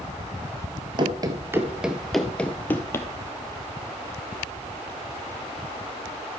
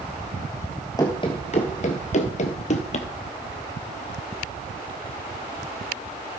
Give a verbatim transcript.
(no speech)